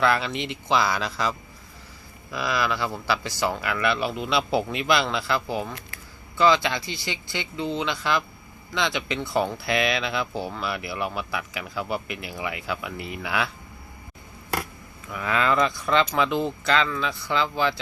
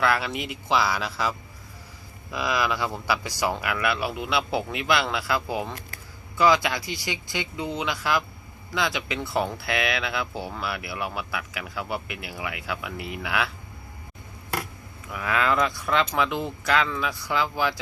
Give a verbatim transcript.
กลางอันนี้ดีกว่านะครับอ่านะครับผมตัดไปสองอันแล้วลองดูหน้าปกนี้บ้างนะครับผมก็จากที่เช็คเช็คดูนะครับน่าจะเป็นของแท้นะครับผมอ่าเดี๋ยวเรามาตัดกันครับว่าเป็นอย่างไรครับอันนี้นะเอาละครับมาดูกันนะครับว่า